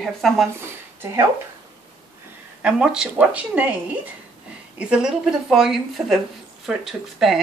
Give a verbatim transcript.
Have someone to help, and what you, what you need is a little bit of volume for the for it to expand.